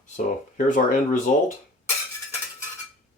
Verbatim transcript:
So here's our end result.